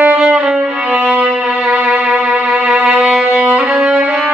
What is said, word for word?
(no speech)